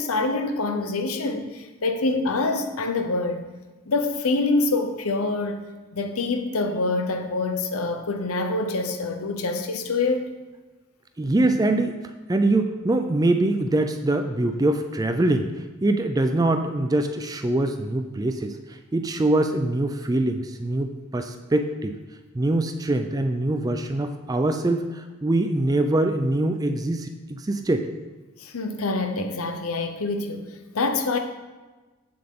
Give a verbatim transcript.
silent conversation between us and the world. The feeling so pure, the deep, the word that words uh, could never just uh, do justice to it. Yes, and and you know maybe that's the beauty of traveling. It does not just show us new places. It shows us new feelings, new perspective, new strength, and new version of ourselves we never knew exist, existed. Hmm, correct, exactly. I agree with you. That's why